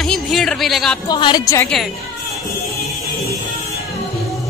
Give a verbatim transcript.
कहीं भीड़ मिलेगा आपको हर जगह।